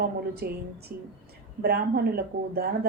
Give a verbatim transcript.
హోమములు చేయించి బ్రాహ్మణులకు దాన